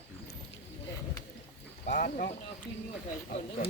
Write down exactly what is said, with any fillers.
ปลาเนาะ